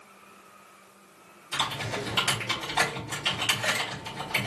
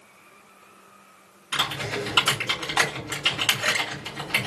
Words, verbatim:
(no speech)